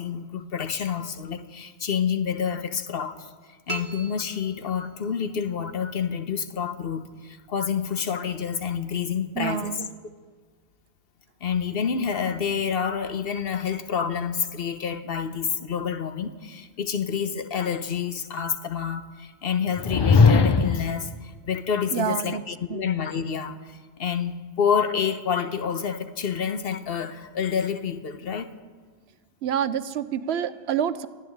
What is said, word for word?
include protection also, like changing weather affects crops, and too much heat or too little water can reduce crop growth, causing food shortages and increasing Yeah. prices. And even in he- there are even uh, health problems created by this global warming, which increase allergies, asthma, and health related illness. Vector diseases Yeah, like that's dengue true. and malaria, and poor air quality also affect children and uh, elderly people, right? Yeah, that's true. People a lot